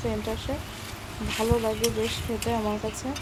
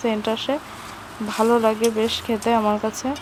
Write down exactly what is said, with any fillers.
Saint আসে, ভালো লাগে বেশ খেতে আমার কাছে।